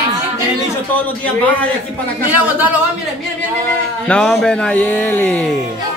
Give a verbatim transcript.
Él hizo todos los días baja de aquí para la casa. Mira, Gonzalo, va, mire, mire, mire, mire. No, hombre, Nayeli.